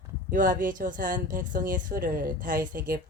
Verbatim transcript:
요압이 조사한 백성의 수를 다윗에게